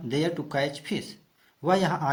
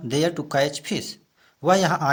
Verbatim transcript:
There to catch fish. वह यहाँ